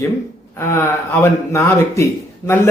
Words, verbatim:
അവൻ ആ വ്യക്തി നല്ല